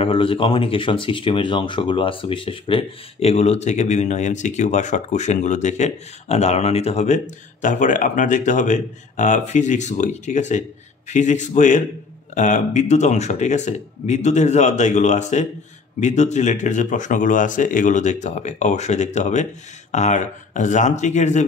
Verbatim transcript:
হলো যে কমিউনিকেশন সিস্টেমের যে অংশগুলো আছে বিশেষ করে এগুলো থেকে বিভিন্ন এমসিকিউ বা শর্ট কোশ্চেনগুলো দেখে ধারণা নিতে হবে। তারপরে আপনার দেখতে হবে ফিজিক্স বই, ঠিক আছে, ফিজিক্স বইয়ের বিদ্যুৎ অংশ, ঠিক আছে, বিদ্যুতের যে অধ্যায়গুলো আছে, বিদ্যুৎ রিলেটেড যে প্রশ্নগুলো আছে এগুলো দেখতে হবে, অবশ্যই দেখতে হবে। আর যান্ত্রিকের যে